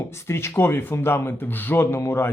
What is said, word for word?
Стрічкові фундаменти в жодному разі